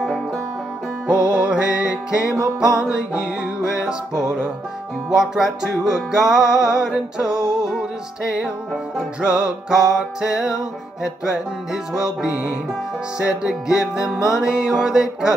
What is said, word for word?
Jorge came upon the U S border. He walked right to a guard and told his tale. A drug cartel had threatened his well-being, said to give them money or they'd cut